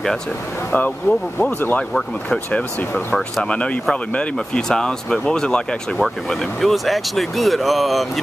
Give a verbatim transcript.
Gotcha. Uh, what, what was it like working with Coach Hevesy for the first time? I know you probably met him a few times, but what was it like actually working with him? It was actually good. Um, you